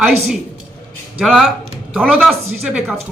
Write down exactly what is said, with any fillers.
আইসি যারা দলদাস হিসেবে কাজ